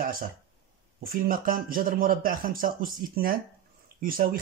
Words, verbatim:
عشر، وفي المقام جذر مربع خمسة أس اثنان يساوي